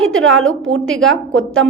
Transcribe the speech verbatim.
స్నేహితురాలు పూర్తిగా కొత్త